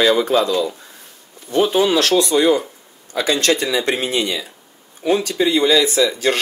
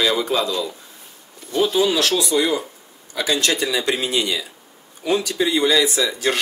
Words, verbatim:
я выкладывал. Вот он нашел свое окончательное применение. Он теперь является держателем.